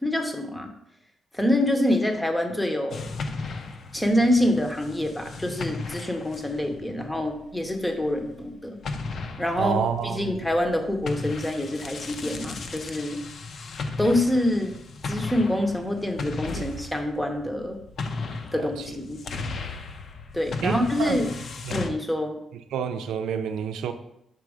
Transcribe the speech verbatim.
那叫什么啊？反正就是你在台湾最有前瞻性的行业吧，就是资讯工程类别，然后也是最多人读的。然后毕竟台湾的护国神山也是台积电嘛，就是都是资讯工程或电子工程相关的的东西。对，然后就是，嗯，你说，你说，你说，妹妹，您说。